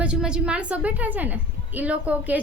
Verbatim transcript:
બાજુમાં જે માણસો બેઠા છે ને એ લોકો કે